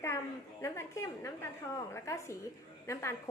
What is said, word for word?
ดำน้ำตาลเข้มน้ำตาลทองแล้วก็สีน้ำตาล